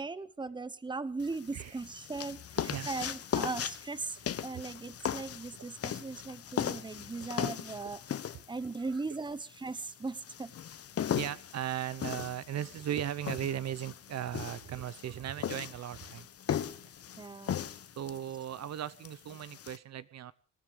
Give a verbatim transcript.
again for this lovely discussion. Yeah. And uh, stress, uh, like it's like this discussion is like to reduce our uh, and release our stress buster. Yeah, and uh, in this, we're having a really amazing uh, conversation. I'm enjoying a lot, right? Yeah. So I was asking you so many questions. Let me ask.